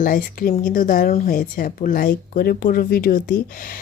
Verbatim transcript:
ice cream কিন্তু দারুণ হয়েছে আপু, লাইক করে পুরো ভিডিওটি